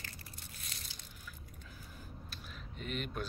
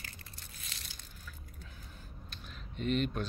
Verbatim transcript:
Y pues